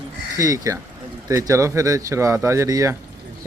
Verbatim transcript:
ਠੀਕ ਆ। ਤੇ ਚਲੋ ਫਿਰ ਸ਼ੁਰੂਆਤ ਆ ਜਿਹੜੀ ਆ